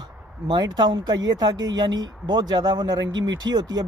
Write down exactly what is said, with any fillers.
mind था उनका ये था कि यानी बहुत ज़्यादा वो नारंगी मीठी होती है,